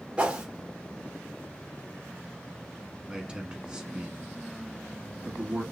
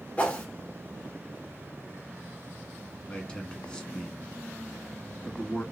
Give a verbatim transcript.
I attempted to speak, but the work